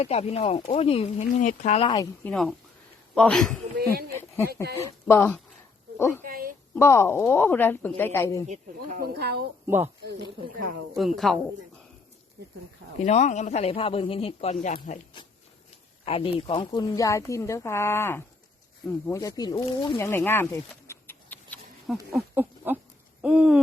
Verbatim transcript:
จ้าพี่น้องโอ้นี่เห็นเห็ดขาลายพี่น้องบอกบอกโอ้บอกโอ้คนนั้นปึ่งไก่ไก่เลยปึ่งเขาบอกปึ่งเขาปึ่งเขาพี่น้องยังมาทะเลผ้าเบิ่งเห็นเห็ดก่อนอย่างไรอดีตของคุณยายพินเด้อค่ะอืมหัวยายพินอู้ยังไหนงามเถอะอื